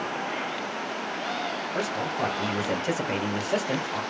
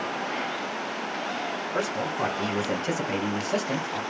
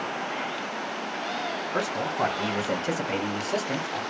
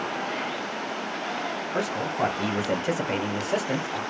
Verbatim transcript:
First of all, what he was anticipating the system